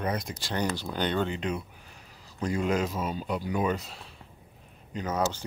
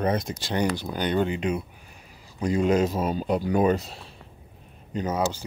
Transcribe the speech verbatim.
Drastic change, man, you really do. When you live um, up north, you know, obviously